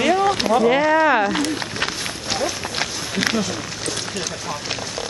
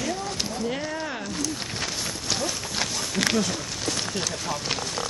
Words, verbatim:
Yeah. Yeah.